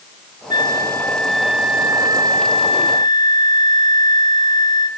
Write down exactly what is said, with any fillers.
(no speech)